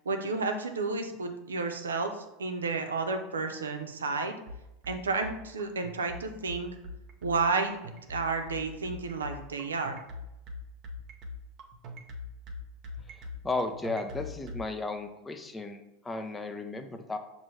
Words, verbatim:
What you have to do is put yourself in the other person's side and try to and try to think why are they thinking like they are. Oh, yeah, that is my own question, and I remember that.